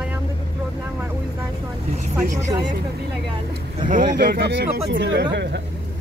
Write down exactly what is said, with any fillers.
Ayağımda bir problem var. O yüzden şu an saçma bir ayakkabıyla geldim. Ne oldu? Kapatıyorum.